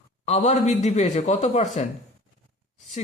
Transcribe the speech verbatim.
আবার বৃদ্ধি পেয়েছে কত পার্সেন্ট?